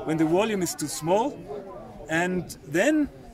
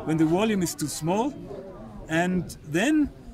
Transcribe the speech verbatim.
when the volume is too small, and then